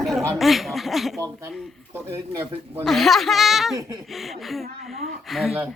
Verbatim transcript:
ป้องกันตัวเองเนี่ยบนนี้แม่เลย